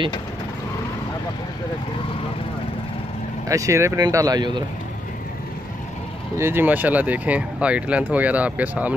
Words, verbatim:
शेरे print वाला आई उधर। ये जी माशाल्लाह देखें हाइट लेंथ वगैरह आपके सामने।